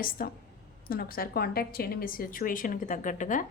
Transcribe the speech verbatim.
ఇస్తాం. నన్ను ఒకసారి కాంటాక్ట్ చేయండి మీ సిచ్యువేషన్కి తగ్గట్టుగా.